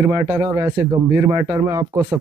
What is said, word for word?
matter है और ऐसे गंभीर मैटर में आपको